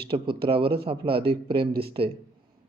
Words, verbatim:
ज्येष्ठ पुत्रावरच आपलं अधिक प्रेम दिसतंय.